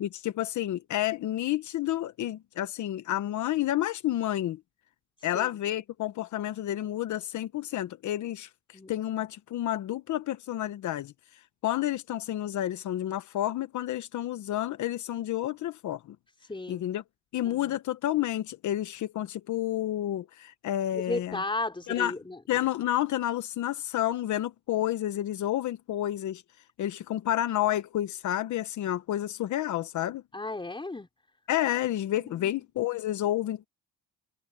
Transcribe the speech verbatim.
E, tipo assim, é nítido e, assim, a mãe, ainda mais mãe, ela Sim. vê que o comportamento dele muda cem por cento. Eles têm uma, tipo, uma dupla personalidade. Quando eles estão sem usar, eles são de uma forma, e quando eles estão usando, eles são de outra forma. Sim. Entendeu? E muda totalmente. Eles ficam, tipo, é, Irritados tendo, ali, né? tendo- não, tendo alucinação, vendo coisas, eles ouvem coisas, eles ficam paranoicos, sabe? Assim, é uma coisa surreal, sabe? Ah, é? É, eles vê- veem coisas, ouvem